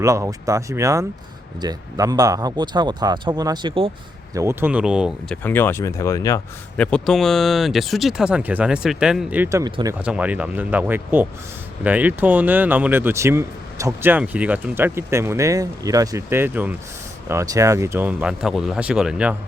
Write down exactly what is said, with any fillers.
올라가고 싶다 하시면 이제 남바하고 차고 다 처분하시고 이제 오 톤으로 이제 변경하시면 되거든요. 근데 보통은 이제 수지 타산 계산했을 땐 일 점 이 톤이 가장 많이 남는다고 했고, 그다음에 일 톤은 아무래도 짐 적재함 길이가 좀 짧기 때문에 일하실 때 좀 어, 제약이 좀 많다고도 하시거든요.